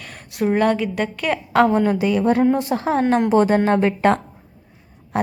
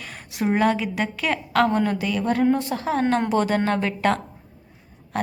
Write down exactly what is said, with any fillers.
ಸುಳ್ಳಾಗಿದ್ದಕ್ಕೆ ಅವನು ದೇವರನ್ನು ಸಹ ನಂಬೋದನ್ನು ಬಿಟ್ಟ.